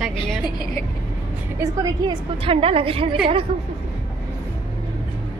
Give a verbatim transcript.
लग रही है। इसको देखिए, इसको ठंडा लग रहा है बेचारा को।